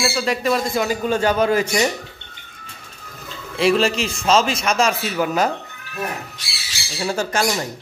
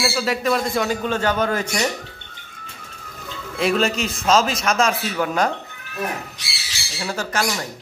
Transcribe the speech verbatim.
তো দেখতে পারতেছি অনেকগুলো জাবা রয়েছে। এগুলা কি সবই সাদা আর সিলভার না? হ্যাঁ, এখানে তো আর কালো নাই।